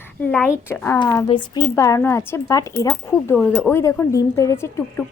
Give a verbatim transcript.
Light speed বাড়ানো আছে, but এরা খুব দৌড়ে। ওই দেখুন ডিম পেড়েছে টুকটুক